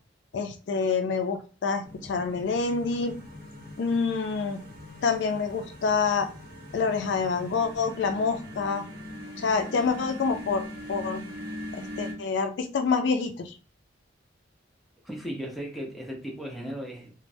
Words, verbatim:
Este, me gusta escuchar a Melendi. mm, También me gusta La Oreja de Van Gogh, La Mosca. O sea, ya me voy como por, por este, artistas más viejitos. Sí, sí, yo sé que ese tipo de género es